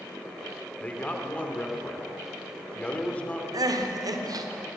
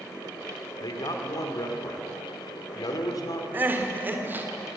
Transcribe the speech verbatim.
They got one reference. The other was not.